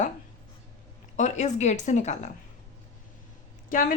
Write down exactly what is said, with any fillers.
और इस गेट से निकाला, क्या मिला?